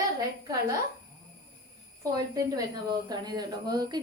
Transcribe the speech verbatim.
Red colour foil print വരുന്ന വർക്കാണ്. ഇതുണ്ടോ വർക്ക്